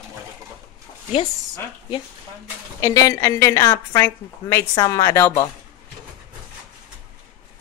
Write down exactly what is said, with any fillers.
Yes. Huh? Yeah. And then and then uh, Frank made some adobo.